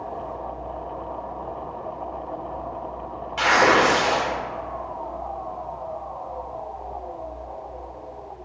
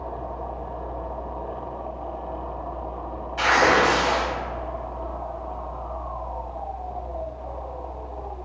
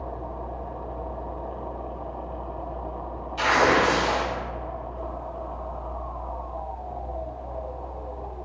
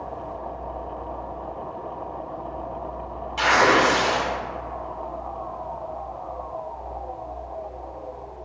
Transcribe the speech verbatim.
(no speech)